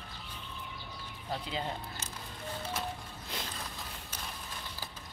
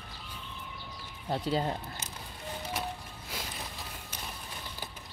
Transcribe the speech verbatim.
好，这条。